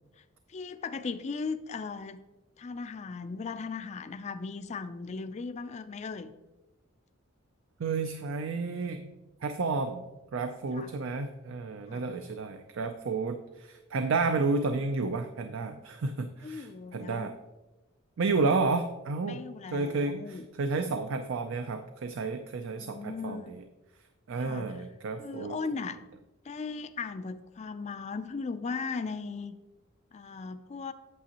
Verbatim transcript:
พี่ปกติพี่เอ่อทานอาหารเวลาทานอาหารนะคะมีสั่ง Delivery บ้างเออไหมเอ่ยเคยใช้แพลตฟอร์ม GrabFood ใช่ไหมค่ะเออน่าจะเอ่ยชื่อได้ GrabFood Panda ไม่รู้ตอนนี้ยังอยู่ปะ Panda ไม่อยู่ แล้ Panda วไม่อยู่แล้วเหรอเอ้าไม่อยู่แล้เคยเคยวเคยใช้สองแพลตฟอร์มเนี้ยครับเคยใช้เคยใช้สองแพลตฟอร์มนี้อ่า ค่ะคือ GrabFood อ้นอ่ะได้อ่านบทความมาอ้นเพิ่งรู้ว่าในเอ่อพวก